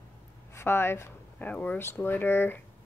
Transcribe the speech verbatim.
Five hours later.